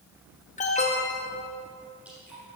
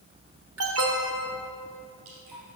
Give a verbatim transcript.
(no speech)